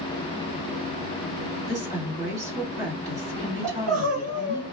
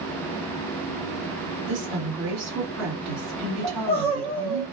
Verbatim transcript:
This ungraceful practice can be tolerated only